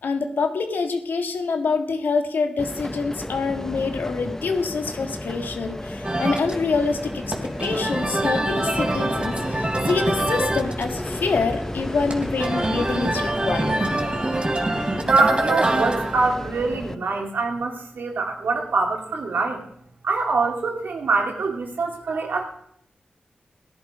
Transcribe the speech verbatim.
And the public education about the healthcare decisions are made reduces frustration and unrealistic expectations, helping citizens see the system as fair even when meeting is required. That your words are really nice, I must say that. What a powerful line. I also think medical research play a